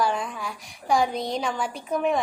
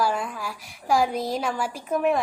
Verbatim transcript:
นะคะตอนนี้น้องมาร์ตี้ก็ไม่ไหว